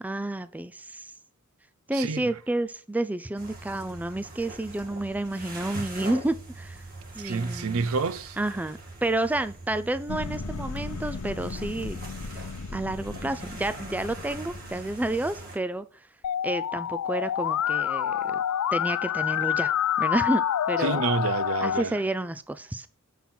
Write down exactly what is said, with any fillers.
Ah, ves. De Sí, sí, es que es decisión de cada uno. A mí es que sí, yo no me hubiera imaginado mi vida sin, sin sin... hijos. Ajá. Pero, o sea, tal vez no en este momento, pero sí a largo plazo. Ya, ya lo tengo, gracias a Dios, pero eh, tampoco era como que tenía que tenerlo ya, ¿verdad? Sí, Pero no, ya, ya, así se ya. dieron las cosas.